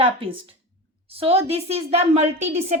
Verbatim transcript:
therapist. So this is the multidisciplinary